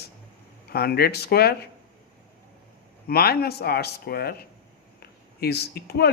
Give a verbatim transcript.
one hundred square minus r square is equal